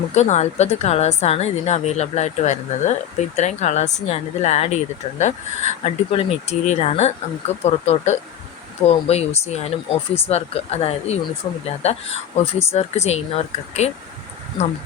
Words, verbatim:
നമുക്ക് നാൽപ്പത് കളേഴ്സാണ് ഇതിന് അവൈലബിൾ ആയിട്ട് വരുന്നത്. അപ്പോൾ ഇത്രയും കളേഴ്സ് ഞാനിതിൽ ആഡ് ചെയ്തിട്ടുണ്ട്. അടിപൊളി മെറ്റീരിയലാണ്. നമുക്ക് പുറത്തോട്ട് പോകുമ്പോൾ യൂസ് ചെയ്യാനും ഓഫീസ് വർക്ക്, അതായത് യൂണിഫോം ഇല്ലാത്ത ഓഫീസ് വർക്ക് ചെയ്യുന്നവർക്കൊക്കെ നമുക്ക്